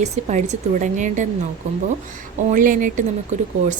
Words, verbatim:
S C പഠിച്ച് തുടങ്ങേണ്ടതെന്ന് നോക്കുമ്പോൾ ഓൺലൈനായിട്ട് നമുക്കൊരു കോഴ്സ്